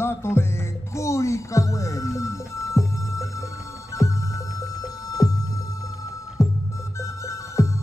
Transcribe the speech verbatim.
Dato de Curicahueri.